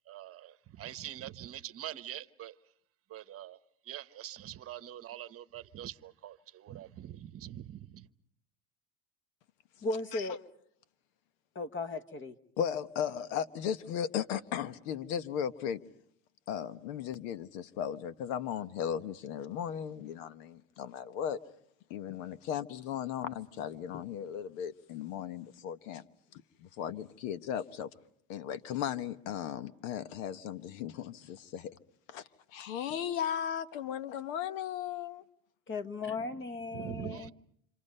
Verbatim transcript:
Uh, I ain't seen nothing mention money yet, but but uh, yeah, that's that's what I know and all I know about it thus far, according to what I've been reading. So, Was it? Oh, go ahead, Kitty. Well, uh, I, just real, excuse me, just real quick. Uh, let me just get this disclosure because I'm on Hello Houston every morning. You know what I mean? No matter what, even when the camp is going on, I try to get on here a little bit in the morning before camp, before I get the kids up. So anyway, Kamani um has something he wants to say. Hey y'all, good morning, good morning. Good morning.